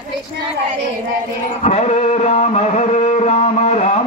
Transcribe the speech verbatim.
Krishna Hare Hare, Hare Rama Hare Rama Rama